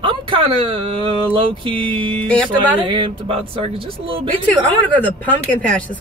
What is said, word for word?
I'm kind of low-key amped about it. Amped about the circus, just a little bit. Me too. I want to go to the pumpkin patch this